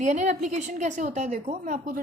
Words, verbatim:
DNA replication कैसे होता है देखो, मैं आपको